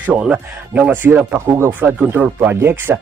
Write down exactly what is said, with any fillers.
nang nasirang Pakugang flood control projects